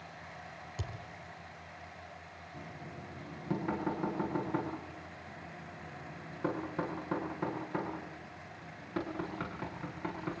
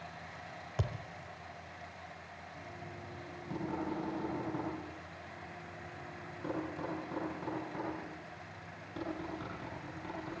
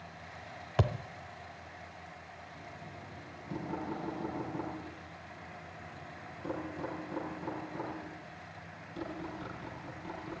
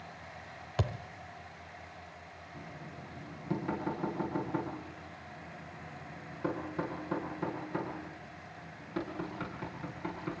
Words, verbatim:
(no speech)